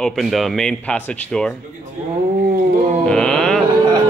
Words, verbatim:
Open the main passage door. Oh. Uh,